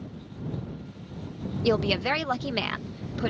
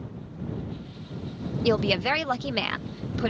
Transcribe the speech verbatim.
You'll be a very lucky man. Put